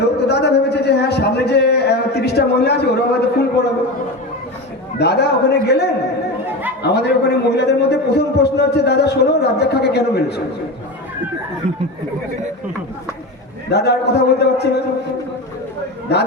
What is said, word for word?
তো দাদা ভেবেছে যে হ্যাঁ সামনে যে তিরিশটা মহিলা আছে ওরা হয়তো ফুল পড়াবো। দাদা ওখানে গেলেন, আমাদের ওখানে মহিলাদের মধ্যে প্রথম প্রশ্ন হচ্ছে দাদা শোনো রাজ্জাক খাকে কেন মেরেছো? দাদা আর কথা বলতে পারছে না।